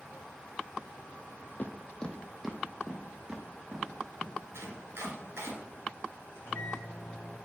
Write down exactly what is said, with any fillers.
(no speech)